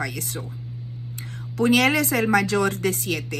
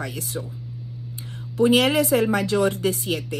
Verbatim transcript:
falleció. Puniel es el mayor de siete.